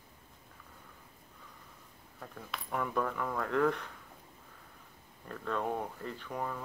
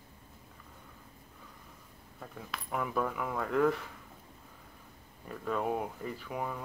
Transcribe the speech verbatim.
I can unbutton them like this, get the whole each one